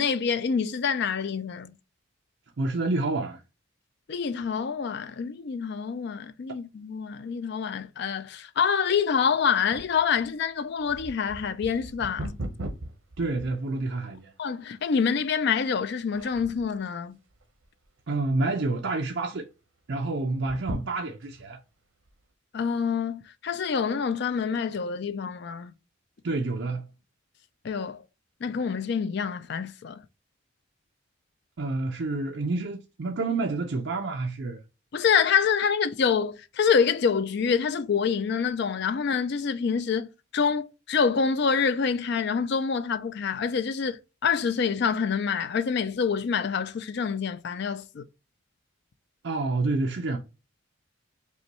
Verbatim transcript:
那边，诶你是在哪里呢？我是在立陶宛。立陶宛，立陶宛，立陶宛，立陶宛，呃，啊，立陶宛，立陶宛就在那个波罗的海海边是吧？对，在波罗的海海边。哦，哎，你们那边买酒是什么政策呢？嗯，买酒大于十八岁，然后晚上八点之前。嗯，它是有那种专门卖酒的地方吗？对，有的。哎呦，那跟我们这边一样啊，烦死了。呃，是您是什么专门卖酒的酒吧吗？还是？不是，它是它那个酒，它是有一个酒局，它是国营的那种。然后呢，就是平时中只有工作日可以开，然后周末它不开，而且就是二十岁以上才能买，而且每次我去买都还要出示证件，烦的要死。哦，对对，是这样。